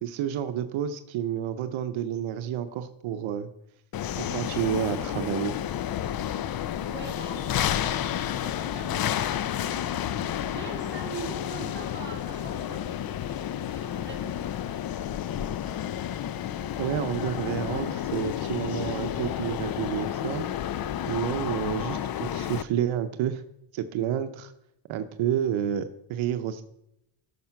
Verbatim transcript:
C'est ce genre de pause qui me redonne de l'énergie encore pour, euh, pour continuer à travailler. Ouais, on devrait rendre ces petits moments un peu plus réguliers, ça. Même euh, juste pour souffler un peu, se plaindre un peu, euh, rire aussi.